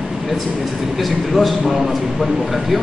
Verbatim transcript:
Έτσι, με τις εθνικές εκδηλώσεις μάλλον Αθλητικών Ιπποκρατίων.